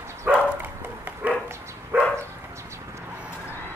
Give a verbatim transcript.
(no speech)